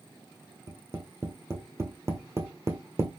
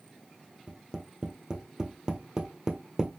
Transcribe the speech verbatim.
(no speech)